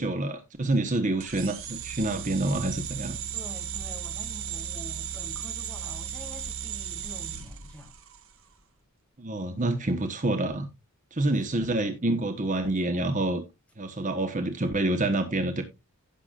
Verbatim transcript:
久了，就是你是留学那去那边的吗？还是怎样？对对，我在英国，我本科就过来，我现在应该是第六年这样。哦，那挺不错的啊，就是你是在英国读完研，然后然后收到 offer 就准备留在那边了，对吧？